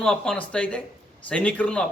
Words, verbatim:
ಅಪಮಾನಿಸ್ತಾ ಇದೆ, ಸೈನಿಕರನ್ನು